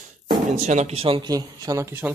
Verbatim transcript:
Więc siano kiszonki, siano kiszonki.